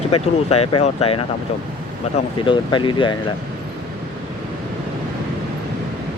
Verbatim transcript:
จะไปทุรุใส่ไปฮอดใส่นะท่านผู้ชมมาท่องสีเดินไปเรื่อยๆนี่แหละ